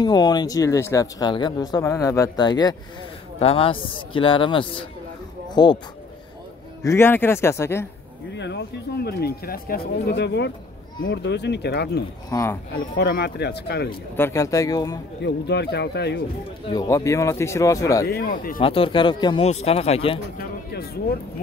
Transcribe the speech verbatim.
ikki ming o'ninchi yilda ishlab chiqarilgan do'stlar. Mana navbatdagi Damas'kilarimiz. Xo'p. Yurgani kraskasi aka? Yurgani olti yuz o'n bir ming, kraskasi oldida bor. Mo'rda o'ziniki radno. Ha. Hali qora material chiqarilgan. Udar kaltak yo'qmi? Yo'q, udar kaltak yo'q. Yo'q, bemalol tekshirib olsalar. Motor korobka, muz qanaqa aka? Motor korobka zo'r.